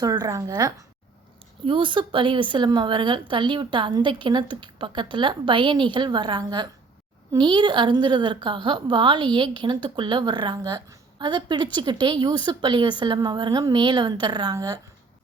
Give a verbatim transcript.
சொல்கிறாங்க. யூசுப் அலி வஸல்லம் அவர்கள் தள்ளிவிட்ட அந்த கிணத்துக்கு பக்கத்தில் பயணிகள் வர்றாங்க. நீர் அருந்துறதற்காக வாளியே கிணத்துக்குள்ளே வர்றாங்க. அதை பிடிச்சிக்கிட்டே யூசுப் அலி வஸல்லம் அவர்கள் மேலே வந்துடுறாங்க.